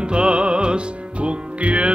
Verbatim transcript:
cu